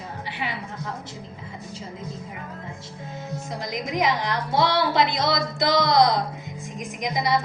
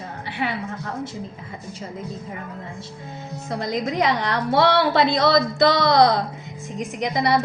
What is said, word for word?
Uh, makakaon siya ni lahat ng Jollibee karon lunch. So, malibre ang among paniod to. Sige, sige, tanaw.